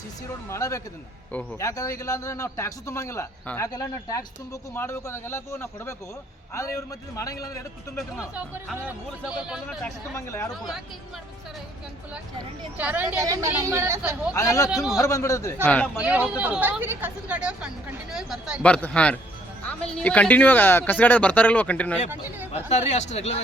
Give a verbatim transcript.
CC road ಮಾಡಬೇಕು ಇದನ್ನ. ಯಾಕಂದ್ರೆ ಈಗಿಲ್ಲ ಅಂದ್ರೆ ನಾವು ಟ್ಯಾಕ್ಸ್ ತುಂಬಂಗಿಲ್ಲ. ಯಾಕೆಲ್ಲ ನಾವು ಟ್ಯಾಕ್ಸ್ ತುಂಬಬೇಕು ಮಾಡಬೇಕು ಅದೆಲ್ಲಕ್ಕೂ ನಾವು ಕೊಡಬೇಕು. ಆದ್ರೆ ಇವ್ರ ಮತ್ತೆ ಮಾಡಂಗಿಲ್ಲ ಅಂದ್ರೆ ಎದಕ್ಕೆ ತುಂಬಬೇಕು ನಾವು? ಹಂಗಾಗಿ ಮೂಲ ಸೌಕರ್ಯ ಕೊಡೋದು ಟ್ಯಾಕ್ಸ್ ತುಂಬಂಗಿಲ್ಲ ಯಾರು ಕೂಡ. ಅದೆಲ್ಲ ತುಂಬ ಹೊರ ಬಂದ್ಬಿಡುತ್ತೆ. ಬರ್ತಾ ಹಾ ರೀ, ಕಂಟಿನ್ಯೂ ಕಸಗಾಡಿ ಬರ್ತಾರಲ್ವಾ? ಕಂಟಿನ್ಯೂ ಬರ್ತಾರ್ರಿ ಅಷ್ಟು ರೆಗ್ಯುಲರ್